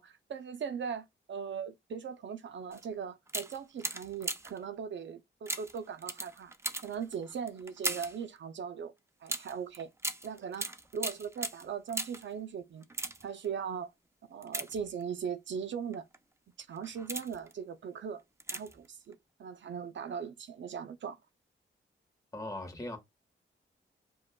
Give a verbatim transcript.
但是现在呃，别说同传了，这个在交替传译可能都得都都都感到害怕，可能仅限于这个日常交流，哎还 OK。那可能如果说再达到交替传译的水平，它需要呃进行一些集中的长时间的这个补课，然后补习，可能才能达到以前的这样的状态。哦，这样。